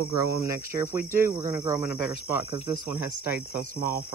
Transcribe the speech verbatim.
We'll grow them next year. If we do, we're going to grow them in a better spot because this one has stayed so small for